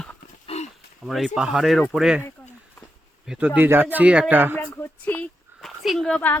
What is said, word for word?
আমরা এই পাহাড়ের উপরে ভেতর দিয়ে যাচ্ছি। একটা ঘুরছি সিংহবাগ